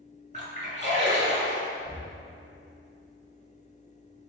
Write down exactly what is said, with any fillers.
(no speech)